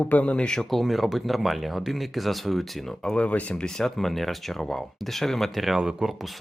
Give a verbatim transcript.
Упевнений, що Колмі робить нормальні годинники за свою ціну, але ве сімдесят мене розчарував. Дешеві матеріали корпусу,